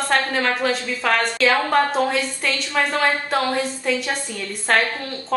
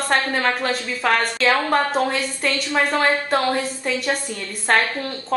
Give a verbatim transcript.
sai com demaquilante bifásico, que é um batom resistente, mas não é tão resistente assim. Ele sai com, com